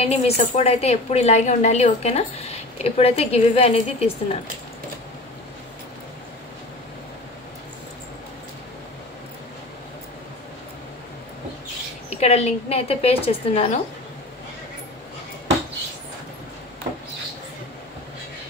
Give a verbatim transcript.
అండి మీ సపోర్ట్ అయితే ఎప్పుడు ఇలాగే ఉండాలి ఓకేనా. ఇప్పుడైతే గివ్ అవే అనేది తీస్తున్నాను. ఇక్కడ లింక్ ని అయితే పేస్ట్ చేస్తున్నాను.